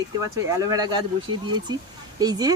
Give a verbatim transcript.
দেখতে পাচ্ছ অ্যালোভেরা গাছ বসিয়ে দিয়েছি। এই যে